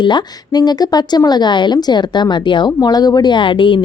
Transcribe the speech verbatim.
ഇല്ല. നിങ്ങൾക്ക് പച്ചമുളകായാലും ചേർത്താൽ മതിയാവും. മുളക് പൊടി ആഡ് ചെയ്യുന്നില്ല.